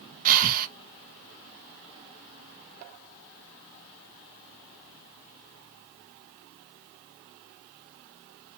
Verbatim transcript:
(no speech)